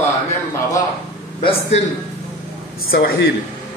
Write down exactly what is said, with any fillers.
هنعمل مع بعض باستل السواحيلي.